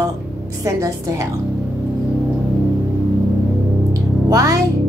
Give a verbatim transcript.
send us to hell. Why?